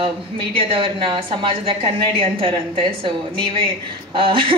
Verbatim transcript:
ಮೀಡಿಯಾದವ್ರನ್ನ ಸಮಾಜದ ಕನ್ನಡಿ ಅಂತಾರಂತೆ. ಸೊ ನೀವೇ